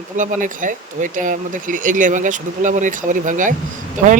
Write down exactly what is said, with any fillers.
পোলা পানে খায়, তো এটা আমরা দেখলি এগুলো ভাঙ্গায়, শুধু পোলা পানের খাবারই ভাঙ্গায়। তো